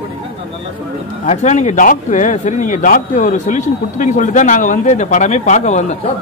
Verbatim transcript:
ஆக்சுவலாக நீங்கள் டாக்டரு, சரி நீங்கள் டாக்டர் ஒரு சொல்யூஷன் கொடுத்துட்டீங்கன்னு சொல்லிட்டு தான் நாங்கள் வந்து இந்த படமே பார்க்க வந்தோம்.